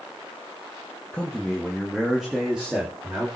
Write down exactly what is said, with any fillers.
Come to me when your marriage day is set, and I'll